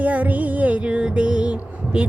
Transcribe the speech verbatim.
അറിയരുതേ.